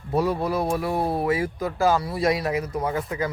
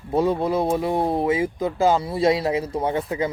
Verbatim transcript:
বলো বলো বলো, এই উত্তরটা আমিও জানি না, কিন্তু তোমার কাছ থেকে